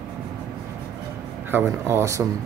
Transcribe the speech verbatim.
Have an awesome